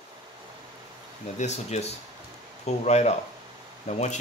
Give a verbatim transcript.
Now this will just pull right off. Now once you